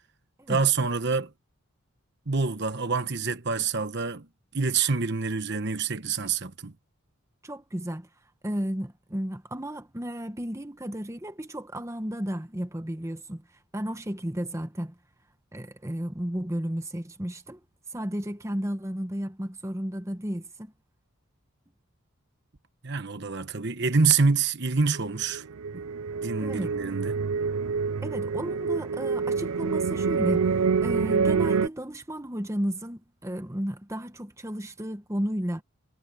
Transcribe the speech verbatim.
Daha sonra da Bolu'da Abant İzzet Baysal'da iletişim bilimleri üzerine yüksek lisans yaptım. Çok güzel. Ee, e, ama e, bildiğim kadarıyla birçok alanda da yapabiliyorsun. Ben o şekilde zaten e, e, bu bölümü seçmiştim. Sadece kendi alanında yapmak zorunda da değilsin. Yani o da var tabii. Adam Smith ilginç olmuş din Evet. bilimlerinde. Evet, onun da e, açıklaması şöyle. E, genelde danışman hocanızın e, daha çok çalıştığı konuyla